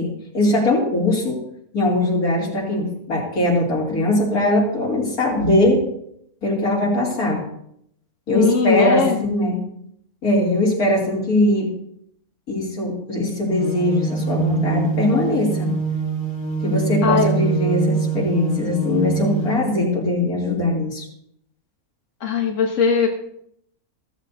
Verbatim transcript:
Existe até um curso em alguns lugares para quem vai, quer adotar uma criança, para ela pelo menos saber pelo que ela vai passar. Eu Sim, espero, é. assim, né? É, eu espero, assim, que isso, esse seu desejo, essa sua vontade permaneça. Que você possa Ai. viver essas experiências, assim. Vai ser um prazer poder lhe ajudar nisso. Ai, você